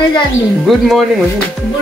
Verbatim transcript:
Good morning हुन्छ नि।